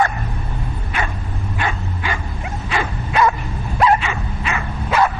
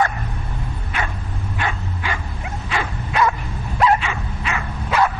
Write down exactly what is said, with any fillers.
(no speech)